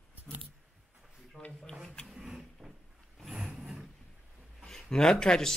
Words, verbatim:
Now try to